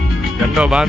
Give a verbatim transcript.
Ganó, man.